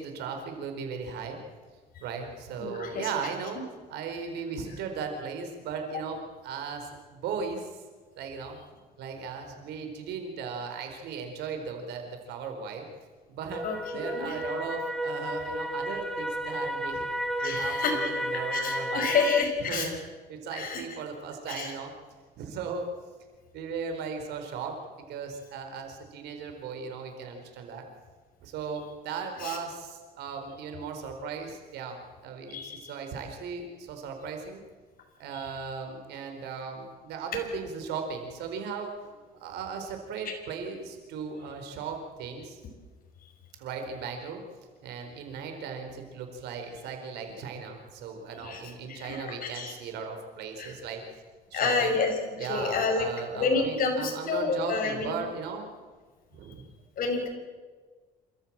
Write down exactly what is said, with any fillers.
the traffic will be very high, right? So yeah, I know. I we visited that place, but you know, as boys, like you know, like us, we didn't uh, actually enjoy the, the the flower vibe. But there are a lot of uh, you know other things that we we have seen in our in our life. It's actually for the first time, you know. So we were like so shocked because uh, as a teenager boy, you know, you can understand that. So that was um, even more surprise. Yeah, uh, we- it's, so it's actually so surprising. Um, and um, the other things is shopping. So we have a, a separate place to uh, shop things, right, in Bangalore. And in night times, it looks like exactly like China. So you know, in, in China, we can see a lot of places like Uh, shopping. yes, Yeah, okay. Uh, like uh, when um, I it mean, I'm, comes I'm to not uh, I joking, mean but you know, when it